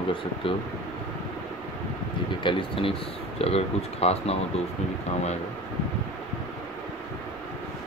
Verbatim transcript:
कर सकते हो। ठीक है, कैलिस्थेनिक्स अगर कुछ खास ना हो तो उसमें भी काम आएगा।